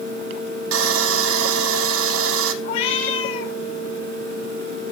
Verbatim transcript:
(no speech)